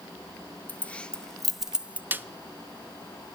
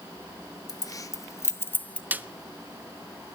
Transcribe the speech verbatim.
(no speech)